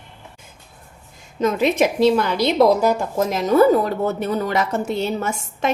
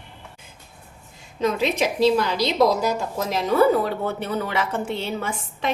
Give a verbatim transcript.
ನೋಡ್ರಿ ಚಟ್ನಿ ಮಾಡಿ ಬೌಲ್ದಾಗ ತಕ್ಕೊಂಡ್ಯಾನು. ನೋಡ್ಬೋದು ನೀವು, ನೋಡಾಕಂತೂ ಏನು ಮಸ್ತ್